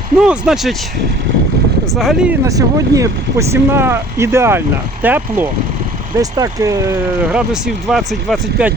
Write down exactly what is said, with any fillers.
Ну, значить, взагалі на сьогодні посівна ідеальна. Тепло. Десь так градусів двадцять-двадцять п'ять